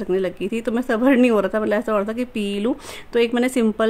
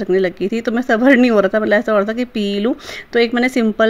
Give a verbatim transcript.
लगने लगी थी, तो मैं सब्र नहीं हो रहा था, मतलब ऐसा हो रहा था कि पी लूँ। तो एक मैंने सिंपल